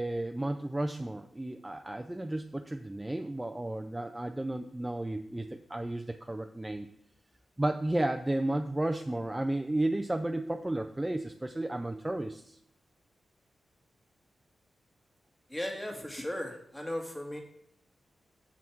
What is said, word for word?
uh, Mount Rushmore. I, I I think I just butchered the name, well, or that, I don't know know if is the, I use the correct name. But yeah, the Mount Rushmore. I mean, it is a very popular place, especially among tourists. Yeah, yeah, for sure. I know for me,